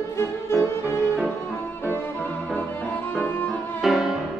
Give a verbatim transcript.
(no speech)